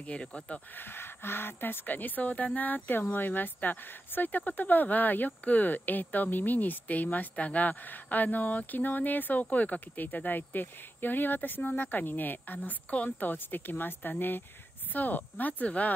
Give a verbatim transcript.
あげること、ああ確かにそうだなって思いました。そういった言葉はよく、えーと、耳にしていましたが、あの昨日ねそう声をかけていただいて、より私の中にねあのスコンと落ちてきましたね。そう、まずは